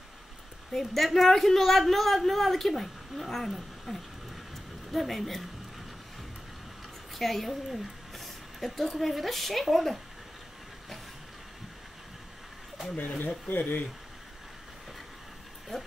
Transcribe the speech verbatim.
Não aqui do meu lado, do meu lado, do meu lado, aqui, bem. Ah, não. Ai. Não é bem mesmo. Porque aí eu... Eu tô com minha vida cheia, onda. Também, eu me recuperei. Eu